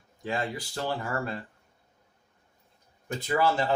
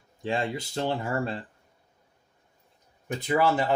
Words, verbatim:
Yeah, you're still in Hermit. But you're on the